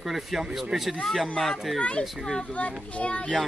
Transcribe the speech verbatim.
Quelle fiamme, specie di fiammate che si vedono bianche.